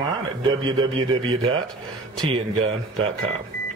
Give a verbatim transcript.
at w w w dot t n gun dot com.